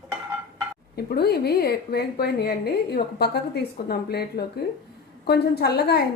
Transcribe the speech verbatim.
ఇప్పుడు ఇవి వేగిపోయినాయండి. ఇవి ఒక పక్కకు తీసుకుందాం ప్లేట్లోకి. కొంచెం చల్లగా